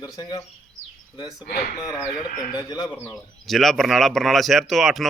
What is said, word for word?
ਦਰਸ਼ਨ ਸਿੰਘ ਰੈਸ ਵੀਰੇ ਆਪਣਾ ਰਾਜਗੜ੍ਹ ਪਿੰਡ ਹੈ, ਜ਼ਿਲ੍ਹਾ ਬਰਨਾਲਾ। ਜ਼ਿਲ੍ਹਾ ਬਰਨਾਲਾ ਬਰਨਾਲਾ ਸ਼ਹਿਰ ਤੋਂ ਅੱਠ ਨੌ